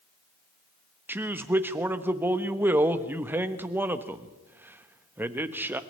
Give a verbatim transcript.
Choose which horn of the bull you will, you hang to one of them, and it shall